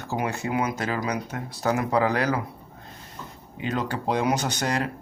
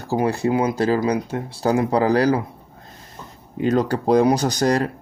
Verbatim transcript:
como dijimos anteriormente, están en paralelo. Y lo que podemos hacer